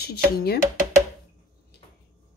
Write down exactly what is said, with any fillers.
Trzcinie.